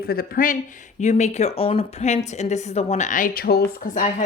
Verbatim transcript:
for the print. You make your own print, and this is the one I chose because I had